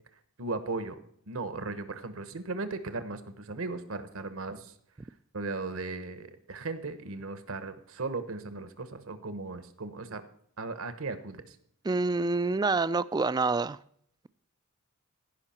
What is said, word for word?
tu apoyo. No, rollo, por ejemplo, simplemente quedar más con tus amigos para estar más rodeado de, de gente y no estar solo pensando en las cosas. O cómo es, cómo, o sea, ¿a, a qué acudes? Mm, nada, no acudo a nada.